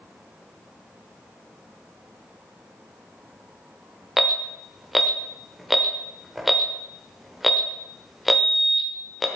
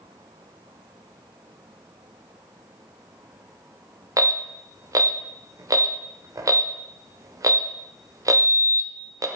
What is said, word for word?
(no speech)